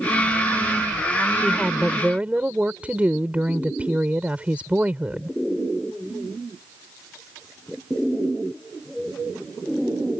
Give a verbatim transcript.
He had but very little work to do during the period of his boyhood.